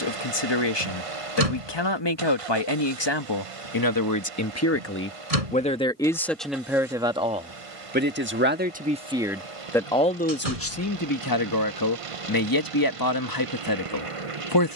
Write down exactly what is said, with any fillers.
of consideration that we cannot make out by any example, in other words, empirically, whether there is such an imperative at all, but it is rather to be feared that all those which seem to be categorical may yet be at bottom hypothetical. For